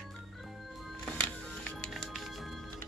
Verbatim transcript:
(no speech)